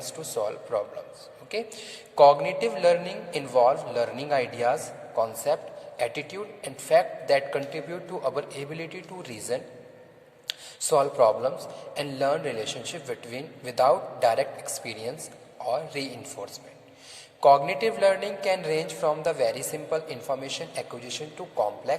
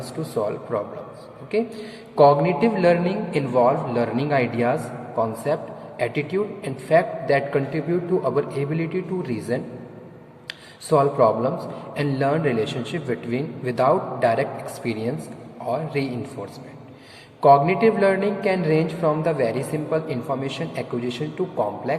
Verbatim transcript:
to solve problems. Okay, cognitive learning involves learning ideas, concept, attitude and fact that contribute to our ability to reason, solve problems and learn relationship between without direct experience or reinforcement. Cognitive learning can range from the very simple information acquisition to complex